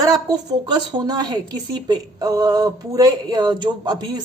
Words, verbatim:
अगर आपको फोकस होना है किसी पे पूरे जो अभी